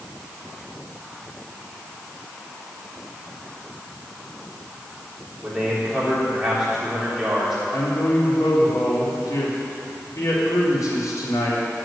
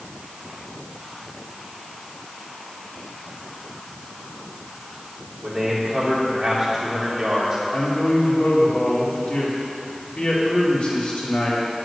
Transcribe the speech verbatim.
When they had covered perhaps two hundred yards. I'm going to row the boat to be at Prudence's tonight.